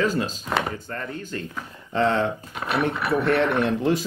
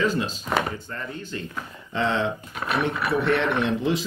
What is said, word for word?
business. It's that easy. Uh, let me go ahead and loosen